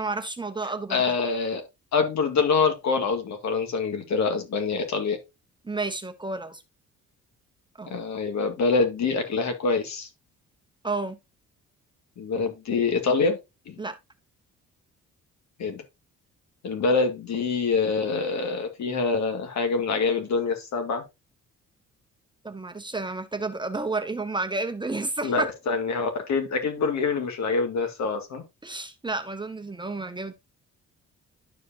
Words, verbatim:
ما اعرفش موضوع اكبر ده. آه اكبر ده اللي هو القوى العظمى، فرنسا انجلترا اسبانيا ايطاليا. ماشي، من القوة العظمى. اهو. آه يبقى البلد دي اكلها كويس. اه. البلد دي ايطاليا. لا. ايه ده؟ البلد دي آه فيها حاجة من عجائب الدنيا السبعة. طب معلش، انا محتاجة أد- ادور ايه هم عجائب الدنيا لا السبعة. استني، هو اكيد اكيد برج ايفل مش من عجائب الدنيا السبعة صح؟ لا، ما اظنش ان هم عجائب.